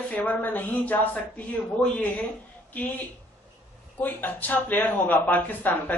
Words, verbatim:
favour में नहीं जा सकती है वो ये है कि कोई अच्छा प्लेयर होगा पाकिस्तान का